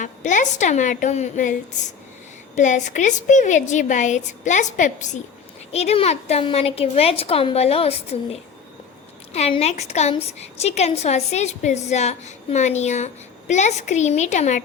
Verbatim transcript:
plus tomato melts plus crispy veggie bites plus Pepsi. ఇది మొత్తం మనకి వెజ్ కాంబోలో వస్తుంది. And next comes chicken sausage pizza mania plus creamy tomato